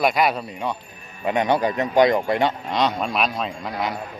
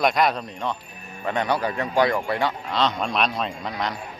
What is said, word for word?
ราคาเท่านี้เนาะวันนั้นเขาก็จังปล่อยออกไปเนาะอ๋อมันมันห้อยมันมัน